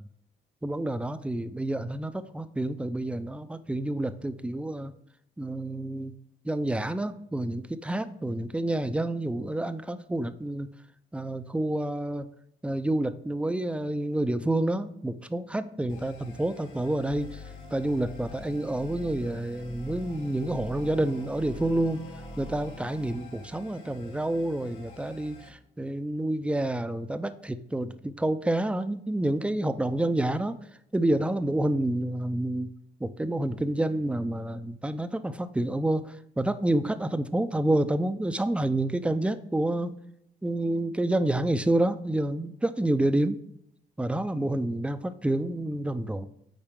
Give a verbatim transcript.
cái vấn đề đó thì bây giờ nó nó rất phát triển, từ bây giờ nó phát triển du lịch theo kiểu ờ, ờ, dân dã đó, rồi những cái thác, rồi những cái nhà dân. Ví dụ ở anh có khu lịch ờ, khu ờ, ờ, du lịch với ờ, người địa phương đó, một số khách thì người ta thành phố ta ở ở đây, ta du lịch và ta ăn ở với người ờ, với những cái hộ trong gia đình ở địa phương luôn. Người ta trải nghiệm cuộc sống, trồng rau, rồi người ta đi để nuôi gà, rồi người ta bắt thịt, rồi đi câu cá đó, những cái hoạt động dân dã đó. Thì bây giờ đó là mô hình ờ, một cái mô hình kinh doanh mà mà ta nói rất là phát triển ở Vơ, và rất nhiều khách ở thành phố ta vừa ta muốn sống lại những cái cảm giác của ừ, cái dân dã ngày xưa đó. Bây giờ rất là nhiều địa điểm, và đó là mô hình đang phát triển rầm rộ.